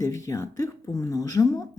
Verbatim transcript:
дев'ятих помножимо